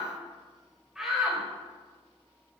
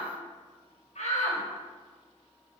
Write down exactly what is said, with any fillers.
(no speech)